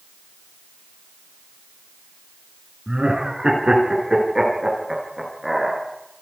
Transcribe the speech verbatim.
(no speech)